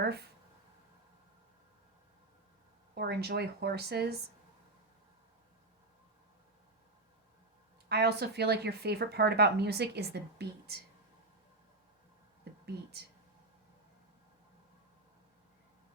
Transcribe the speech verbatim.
surf or enjoy horses. I also feel like your favorite part about music is the beat. The beat.